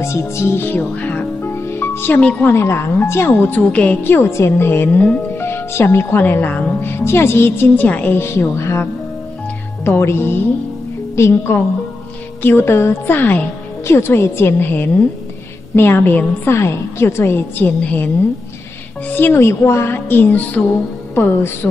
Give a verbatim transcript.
是指后学。什么款的人才有资格叫前贤？什么款的人才是真正的后学？道理人讲，求道早叫做前贤，领明早叫做前贤。身为我因事报事。